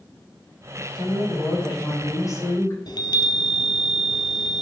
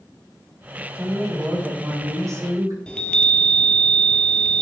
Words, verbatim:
Oh, what am I missing?